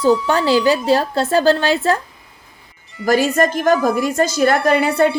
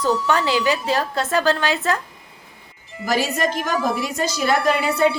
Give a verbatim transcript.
सोपा नैवेद्य कसा बनवायचा? वरीचा किंवा भगरीचा शिरा करण्यासाठी